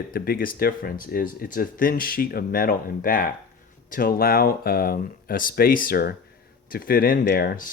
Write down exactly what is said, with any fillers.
The biggest difference is it's a thin sheet of metal in back to allow um, a spacer to fit in there